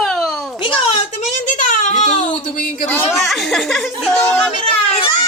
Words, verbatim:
Miko, tumingin dito. Ito, tumingin ka dito sa dito, camera.